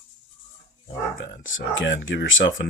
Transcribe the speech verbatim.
Well done. So again, give yourself a